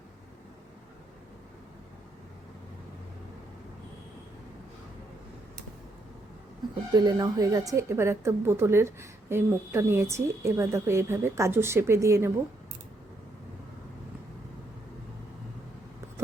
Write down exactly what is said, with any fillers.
বেলে নেওয়া হয়ে গেছে। এবার একটা বোতলের এই মুখটা নিয়েছি, এবার দেখো এইভাবে কাজুর শেপে দিয়ে নেব।